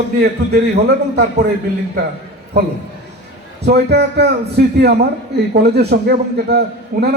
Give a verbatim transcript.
নিয়ে একটু দেরি হলো এবং তারপরে এই বিল্ডিংটা হলো। সো এটা একটা স্মৃতি আমার এই কলেজের সঙ্গে, এবং যেটা উনারা